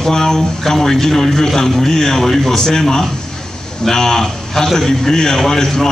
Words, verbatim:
kwao kama wengine walivyotangulia walivyosema, na hata Biblia wale tunao